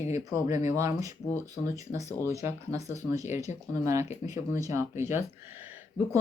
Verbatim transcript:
ilgili problemi varmış. Bu sonuç nasıl olacak, nasıl sonuca erecek onu merak etmiş ve bunu cevaplayacağız. Bu